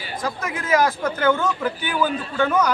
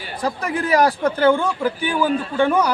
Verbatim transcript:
ಸಪ್ತಗಿರಿ ಆಸ್ಪತ್ರೆಯವರು ಪ್ರತಿಯೊಂದು ಕೂಡ